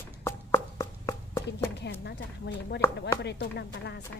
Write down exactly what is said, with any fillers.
กินแคนๆเนาะจ้ะมื้อนี้บ่ได้ว่าบ่ได้ต้มน้ำปลาร้าใส่